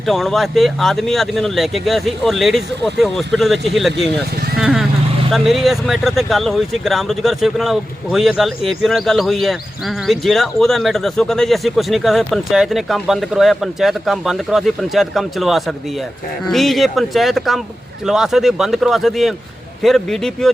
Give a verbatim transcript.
ਹਟਾਉਣ ਵਾਸਤੇ ਆਦਮੀ ਆਦਮੀ ਨੂੰ ਲੈ ਕੇ ਗਏ ਸੀ ਔਰ ਲੇਡੀਜ਼ ਉੱਥੇ ਹਸਪੀਟਲ ਵਿੱਚ ਹੀ ਲੱਗੀ ਹੋਈਆਂ ਸੀ। ਤਾਂ ਮੇਰੀ ਇਸ ਮੈਟਰ ਤੇ ਗੱਲ ਹੋਈ ਸੀ, ਗ੍ਰਾਮ ਰੋਜ਼ਗਾਰ ਸੇਵਕ ਨਾਲ ਹੋਈ ਹੈ ਗੱਲ, ਏਪੀ ਨਾਲ ਗੱਲ ਹੋਈ ਹੈ ਵੀ ਜਿਹੜਾ ਉਹਦਾ ਮੈਟਰ ਦੱਸੋ। ਕਹਿੰਦੇ ਜੀ ਅਸੀਂ ਕੁਝ ਨਹੀਂ ਕਰ ਸਕਦੇ, ਪੰਚਾਇਤ ਨੇ ਕੰਮ ਬੰਦ ਕਰਵਾਇਆ, ਪੰਚਾਇਤ ਕੰਮ ਬੰਦ ਕਰਵਾ ਸੀ, ਪੰਚਾਇਤ ਕੰਮ ਚਲਵਾ ਸਕਦੀ ਹੈ। ਕੀ ਜੇ ਪੰਚਾਇਤ ਕੰਮ ਚਲਵਾ ਸਕਦੀ, ਬੰਦ ਕਰਵਾ ਸਕਦੀ ਹੈ, ਫਿਰ ਬੀ ਡੀ ਪੀ ਓ